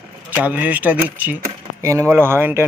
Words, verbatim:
চাবি সুইচটা দিচ্ছি, এখানে বলো হয়